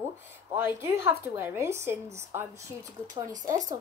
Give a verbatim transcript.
But I do have to wear it since I'm shooting a twenty-first of